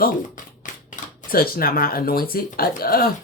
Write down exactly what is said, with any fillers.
Oh, touch not my anointed. Uh, uh,